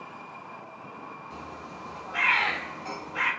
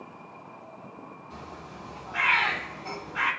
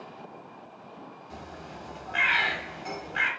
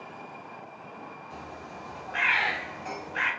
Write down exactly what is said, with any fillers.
(no speech)